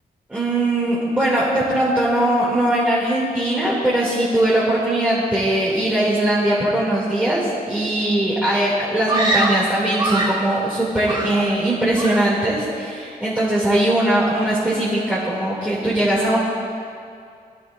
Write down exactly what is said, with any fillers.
Mm, bueno, de pronto no, no en Argentina, pero sí tuve la oportunidad de ir a Islandia por unos días y hay- las montañas también son como súper eh, impresionantes. Entonces hay una, una específica como que tú llegas a